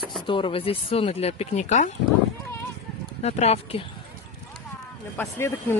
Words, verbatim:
Здорово. Здесь зона для пикника на травке. Напоследок